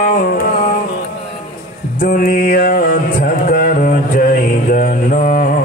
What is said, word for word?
দুনিয়া থাকার জায়গা না।